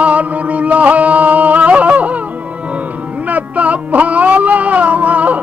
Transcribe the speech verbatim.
नूरुल्लाह नता भालावा